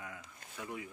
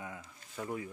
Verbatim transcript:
啊，塞洛语。